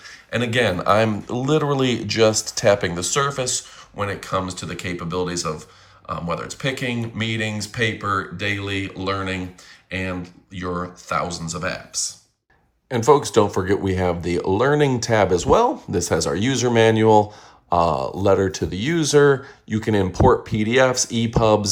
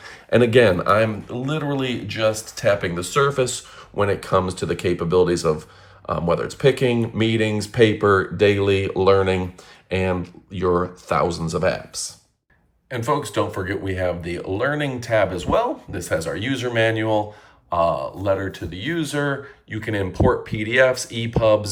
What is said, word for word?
And again, I'm literally just tapping the surface when it comes to the capabilities of um, whether it's picking, meetings, paper, daily, learning, and your thousands of apps. And folks, don't forget we have the Learning tab as well. This has our user manual, uh, letter to the user. You can import P D Fs, E P U Bs,